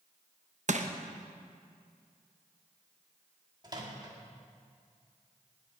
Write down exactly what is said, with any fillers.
(no speech)